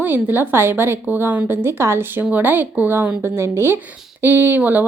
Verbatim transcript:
ఇందులో ఫైబర్ ఎక్కువగా ఉంటుంది, కాల్షియం కూడా ఎక్కువగా ఉంటుందండి. ఈ ఉలవ